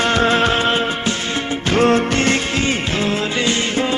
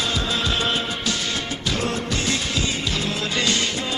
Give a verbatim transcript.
ক্ষতি কি হলে